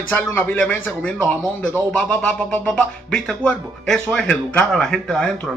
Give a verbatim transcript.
echarle una pila de mesa comiendo jamón de todo, pa, pa, pa, pa, pa, pa, pa. ¿Viste, cuervo? Eso es educar a la gente de adentro.